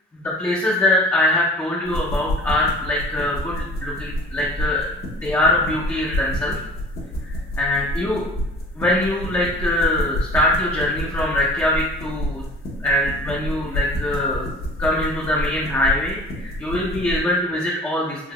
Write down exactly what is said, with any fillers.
The places that I have told you about are like uh, good looking, like uh, they are a beauty in themselves. And you, when you like uh, start your journey from Reykjavik to, and when you like uh, come into the main highway, you will be able to visit all these